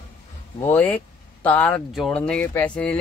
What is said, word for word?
वो एक तार जोड़ने के पैसे नहीं